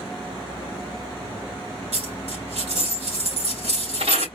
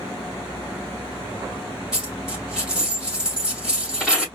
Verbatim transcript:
(no speech)